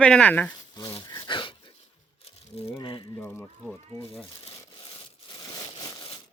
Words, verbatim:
เป็นนั่นนะเออเออเนาะยอมมาโทษโทษว่า